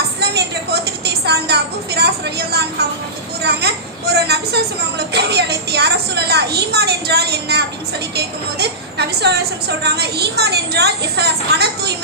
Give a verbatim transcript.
அஸ்லம் என்ற கோத்திரத்தை சார்ந்த அபு ஃபிராஸ் ரலியல்லாஹு அன்ஹு அவங்க வந்து கூறாங்க, ஒரு நபி ஸல்லல்லாஹு அலைஹி வஸல்லம் அவங்களை கூப்பி அழைத்து யா ரசூலல்லாஹ் ஈமான் என்றால் என்ன அப்படின்னு சொல்லி கேட்கும்போது நபி ஸல்லல்லாஹு அலைஹி வஸல்லம் சொல்றாங்க, ஈமான் என்றால் இஹ்லாஸ், மன தூய்மை.